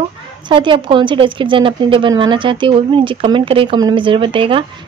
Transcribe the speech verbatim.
साथ ही आप कौन सी ड्रेस की डिज़ाइन अपने लिए बनवाना चाहते हो वो भी मुझे कमेंट करके कमेंट में ज़रूर बताइएगा।